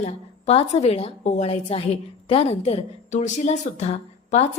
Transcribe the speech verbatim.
पाच वेळा ओवाळायचा आहे. त्यानंतर तुळशीला सुद्धा पाच